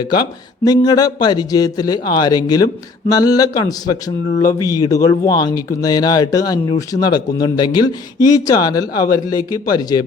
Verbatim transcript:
നിങ്ങളുടെ പരിചയത്തിൽ ആരെങ്കിലും നല്ല കൺസ്ട്രക്ഷനിലുള്ള വീടുകൾ വാങ്ങിക്കുന്നതിനായിട്ട് അന്വേഷിച്ച് നടക്കുന്നുണ്ടെങ്കിൽ ഈ ചാനൽ അവരിലേക്ക് പരിചയം